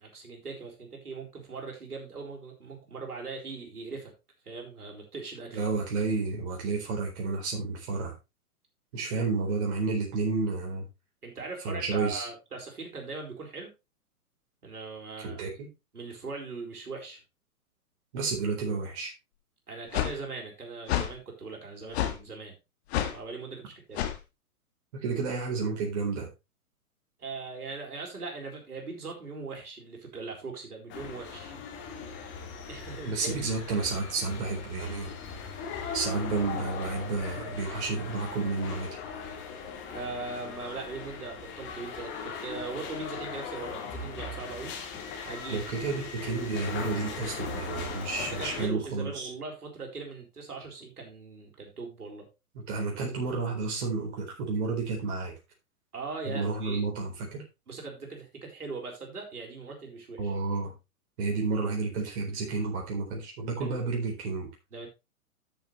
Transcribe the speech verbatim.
عكس كنتاكي مثلًا، كنتاكي ممكن في مرّة تلاقيه جامد أوي، ممكن ممكن مرّة بعدها تلاقيه يقرفك فاهم، ما ما تطيقش الأكل. لا وهتلاقي وهتلاقي فرع كمان أحسن من فرع. مش فاهم الموضوع ده مع إن الاتنين أنت عارف الفرع بتاع فرانشايز. بتاع سفير كان دايمًا بيكون حلو؟ أنا كنتاكي من الفروع اللي مش وحشة. بس دلوقتي بقى وحش. أنا كده زمان كده زمان كنت باقول لك على زمان من زمان، أنا بقى لي مدة مش كنتاكي. كده كده أي حاجة زمان كانت جامدة. آآ يعني لأ يعني أصلًا لأ أنا فاك يعني بيتزا هات يومه وِحِش اللي في اللي في روكسي ده بيومه وِحِش. بس التاني بيتزا هات أنا ساعات ساعات باحب يعني ساعات ب باحب بيوحشني باروح آكل منه عادي. آآ ما لأ بقى لي مدة بطلت بيتزا كنت باكل بيتزا كينج نفس الوضع، بيتزا كينج صعب أوي. هو أجيب كده كده بيتزا كينج عمله جديد أصلًا يعني مش ده كان مش حلو حلو في زمان خالص. والله في فترة كده من تسع، عشر سنين كان كان توب والله. أنت أنا كلته مرة واحدة أصلًا وكانت والمرة دي كانت معاك. آه يا لمّا رُحنا لهوي! المطعم فاكر؟ بُص كانت دي كانت دي كانت حلوة بقى تصدق؟ يعني دي من المرات اللي مش وِحشة. آه، هي دي المرة الوحيدة اللي كلت فيها بيتزا كينج وبعد كده ما كلتش، وباكل بقى برجر كينج.